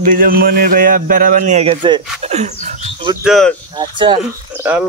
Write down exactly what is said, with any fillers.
বিজন মনির ভাইয়া বেড়া বানিয়ে গেছে বুঝছো। আচ্ছা